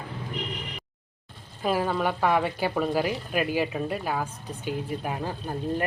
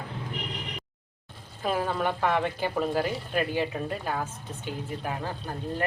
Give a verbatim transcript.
അങ്ങനെ നമ്മളെ പാവയ്ക്ക പുളിങ്കറി റെഡി ആയിട്ടുണ്ട്. ലാസ്റ്റ് സ്റ്റേജ് ഇതാണ്. നല്ല